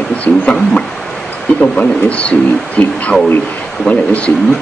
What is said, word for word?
cái sự vắng mặt, chứ không phải là cái sự thiệt thòi, không phải là cái sự mất